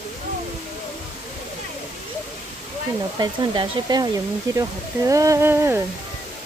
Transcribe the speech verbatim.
thì nó phải chọn đá sẽ phải họ dùng mình chỉ được học nữa